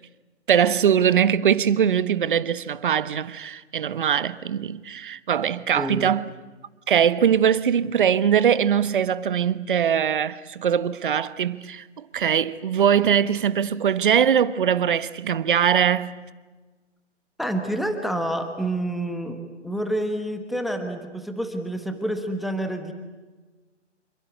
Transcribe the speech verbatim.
Per assurdo, neanche quei cinque minuti per leggersi una pagina, è normale, quindi vabbè, Mm. capita. Ok, quindi vorresti riprendere e non sai esattamente su cosa buttarti. Ok, vuoi tenerti sempre su quel genere oppure vorresti cambiare? Senti, in realtà mm, vorrei tenermi, tipo, se possibile, seppure sul genere di